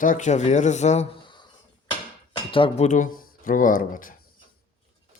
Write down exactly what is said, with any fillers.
Так я вирізав і так буду проварювати.